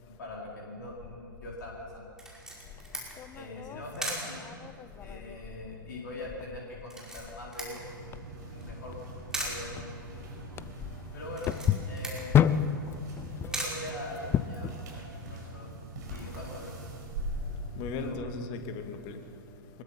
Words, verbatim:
para lo que no, yo estaba pensando. Eh, si no, eh, y voy a tener que consultar más de mejor mayor. Pero bueno, eh, voy a ya, y paso a ver. Muy bien, entonces hay que ver una película.